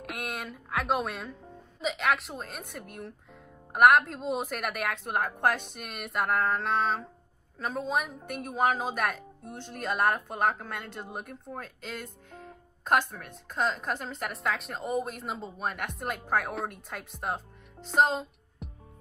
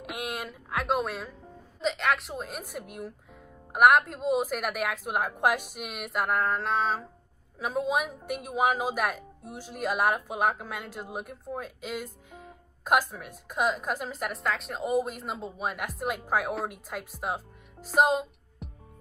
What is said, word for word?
and I go in. The actual interview, a lot of people will say that they ask you a lot of questions, da da da da. Number one thing you want to know that usually a lot of Foot Locker managers looking for is customers. C- customer satisfaction, always number one. That's still like priority type stuff. So